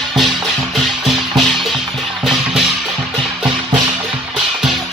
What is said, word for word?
(no speech)